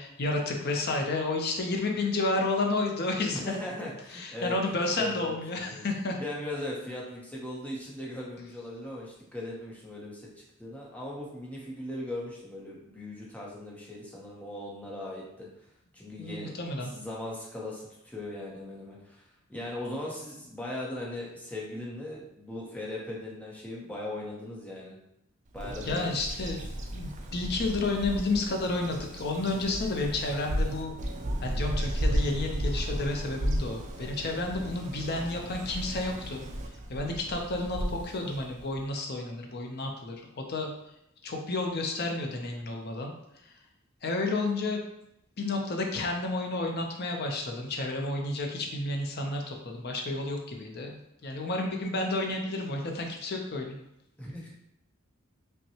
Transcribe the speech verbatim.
yaratık vesaire. O işte yirmi bin civarı olan oydu o yüzden. Evet. Yani onu bölsen de olmuyor. Yani biraz evet, fiyat yüksek olduğu için de görmemiş olabilir ama hiç dikkat etmemiştim öyle bir set çıktığına. Ama bu mini figürleri görmüştüm, öyle büyücü tarzında bir şeydi sanırım, o onlara aitti. Çünkü yeni zaman skalası tutuyor yani hemen hemen. Yani o zaman siz bayağıdır hani sevgilinle bu F R P denilen şeyi bayağı oynadınız yani. Bayağı ya da... işte bir iki yıldır oynayabildiğimiz kadar oynadık. Onun öncesinde de benim çevremde bu, ben diyorum Türkiye'de yeni yeni gelişiyor deme sebebim de o. Benim çevremde bunu bilen, yapan kimse yoktu. Ya ben de kitaplarını alıp okuyordum hani bu oyun nasıl oynanır, bu oyun ne yapılır. O da çok bir yol göstermiyor deneyimin olmadan. E öyle olunca bir noktada kendim oyunu oynatmaya başladım. Çevreme oynayacak hiç bilmeyen insanlar topladım. Başka yol yok gibiydi. Yani umarım bir gün ben de oynayabilirim. Oynatan kimse yok ki oyunu.